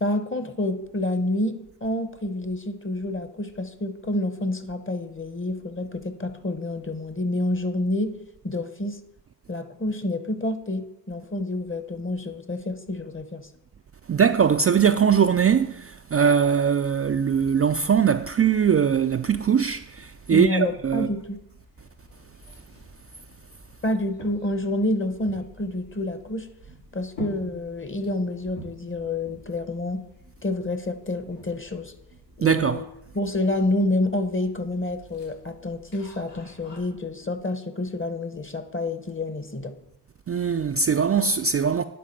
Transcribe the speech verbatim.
Par contre, la nuit, on privilégie toujours la couche parce que comme l'enfant ne sera pas éveillé, il faudrait peut-être pas trop lui en demander. Mais en journée d'office, la couche n'est plus portée. L'enfant dit ouvertement, je voudrais faire ci, je voudrais faire ça. D'accord, donc ça veut dire qu'en journée, euh, le- l'enfant n'a plus, euh, n'a plus de couche et Non, pas euh, du tout. Pas du tout. En journée, l'enfant n'a plus du tout la couche parce que, euh, il est en mesure de dire euh, clairement qu'elle voudrait faire telle ou telle chose. Et d'accord. pour cela, nous-mêmes, on veille quand même à être euh, attentifs, attentionnés, de sorte à ce que cela ne nous échappe pas et qu'il y ait un incident. Hmm, c'est vraiment, c'est vraiment